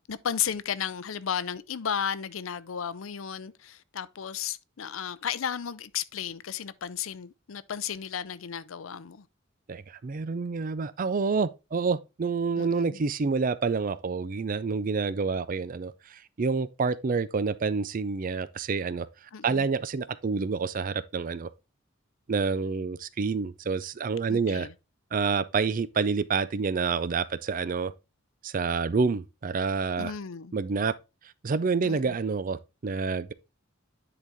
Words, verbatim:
napansin ka ng halimbawa ng iba na ginagawa mo yun, tapos na, ah, kailangan mong explain kasi napansin napansin nila na ginagawa mo? Teka, meron nga ba ah, oo, oo. Nung nung Mm. nagsisimula pa lang ako gina nung ginagawa ko yun ano, yung partner ko napansin niya kasi ano, akala Mm. niya kasi nakatulog ako sa harap ng ano, ng screen. So, ang ano niya, Okey. ah, pahihi palilipatin niya na ako dapat sa ano, sa room para Hmm. mag-nap. Sabi ko, "Hindi, Mm. nag-aano ako, nag"